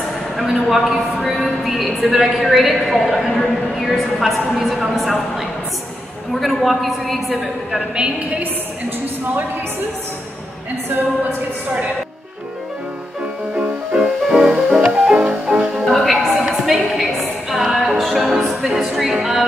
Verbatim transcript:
I'm going to walk you through the exhibit I curated called one hundred years of Classical Music on the South Plains. And we're going to walk you through the exhibit. We've got a main case and two smaller cases. And so let's get started. Okay, so this main case uh, shows the history of